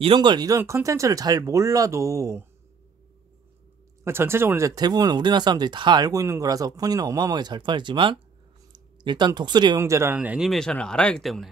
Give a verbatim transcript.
이런 걸, 이런 컨텐츠를 잘 몰라도 전체적으로 이제 대부분 우리나라 사람들이 다 알고 있는 거라서 폰이는 어마어마하게 잘 팔지만 일단 독수리 영웅제라는 애니메이션을 알아야 하기 때문에